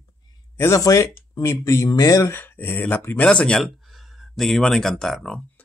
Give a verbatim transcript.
Esa fue mi primer, eh, la primera señal de que me iban a encantar, ¿no?